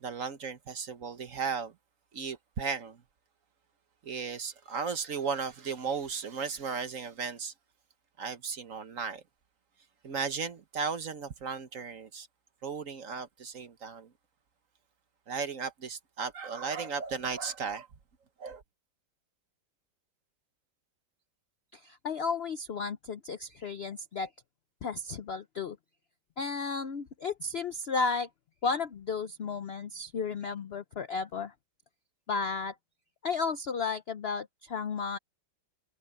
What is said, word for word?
the Lantern Festival they have, Yipeng, is honestly one of the most mesmerizing events I've seen online. Imagine thousands of lanterns floating up the same time, lighting up this up, uh, lighting up the night sky. I always wanted to experience that festival too. And it seems like one of those moments you remember forever. But I also like about Chiang Mai